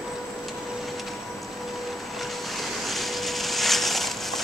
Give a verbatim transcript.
(no speech)